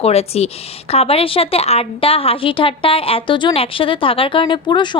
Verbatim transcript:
করেছি। খাবারের সাথে আড্ডা, হাসি ঠাট্টা, এতজন একসাথে থাকার কারণে পুরো